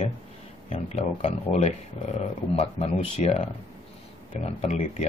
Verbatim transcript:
yang dilakukan oleh uh, umat manusia dengan penelitian